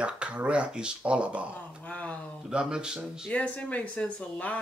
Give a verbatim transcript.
their career is all about. Oh, wow. Does that make sense? Yes, it makes sense a lot.